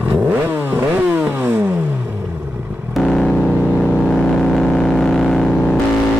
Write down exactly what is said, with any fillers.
(no speech)